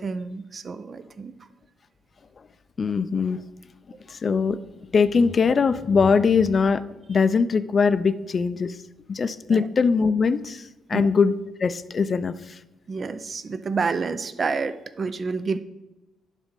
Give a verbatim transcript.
thing. So I think So taking care of body is not doesn't require big changes. Just right. little movements and good rest is enough. Yes, with a balanced diet, which will give